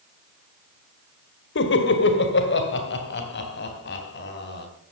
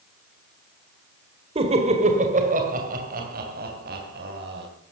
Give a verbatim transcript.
(no speech)